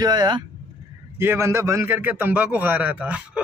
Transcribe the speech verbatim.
जो है ये बंदा बंद करके तंबाकू खा रहा था।